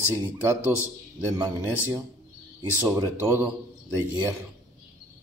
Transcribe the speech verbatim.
silicatos de magnesio y sobre todo de hierro.